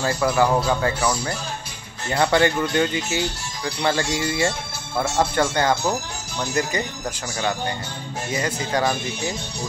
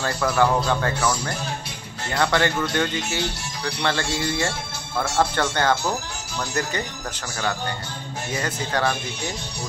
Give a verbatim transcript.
नहीं पड़ रहा होगा बैकग्राउंड में। यहाँ पर एक गुरुदेव जी की प्रतिमा लगी हुई है और अब चलते हैं आपको मंदिर के दर्शन कराते हैं। यह है सीताराम जी के